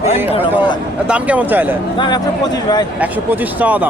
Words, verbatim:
দাম কেমন চাইলে? দাম একশো পঁচিশ ভাই। একশো পঁচিশ চাওয়া দাম।